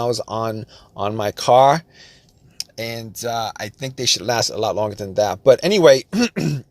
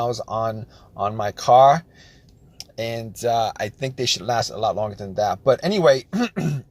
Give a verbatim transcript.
on on my car, and uh, I think they should last a lot longer than that. But anyway,